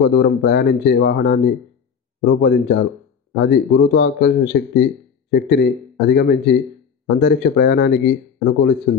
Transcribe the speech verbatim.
ఎక్కువ దూరం ప్రయాణించే వాహనాన్ని రూపొందించారు. అది గురుత్వాకర్షణ శక్తి శక్తిని అధిగమించి అంతరిక్ష ప్రయాణానికి అనుకూలిస్తుంది.